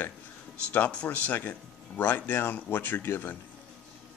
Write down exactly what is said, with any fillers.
Okay. Stop for a second. Write down what you're given.